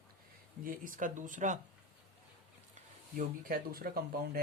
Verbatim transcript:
ये इसका दूसरा यौगिक है, दूसरा कंपाउंड है